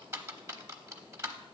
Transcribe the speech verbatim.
(no speech)